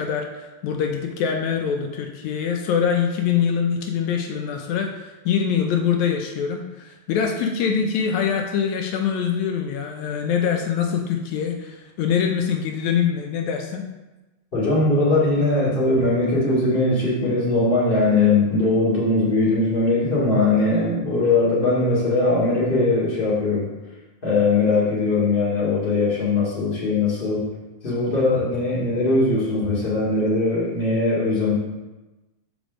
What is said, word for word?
kadar burada gidip gelmeler oldu Türkiye'ye. Sonra iki bin yılın, iki bin beş yılından sonra yirmi yıldır burada yaşıyorum. Biraz Türkiye'deki hayatı, yaşamı özlüyorum ya. Ee, ne dersin? Nasıl Türkiye? Önerir misin? Geri döneyim mi? Ne dersin? Hocam buralar yine tabii memleketi özlemeye çekmeniz normal, yani doğduğumuz, büyüdüğümüz memleket, ama hani buralarda ben de mesela Amerika'ya şey yapıyorum, e, merak ediyorum yani orada yaşam nasıl, şey nasıl. Siz burada ne, neleri özlüyorsunuz mesela, neleri, neye özlem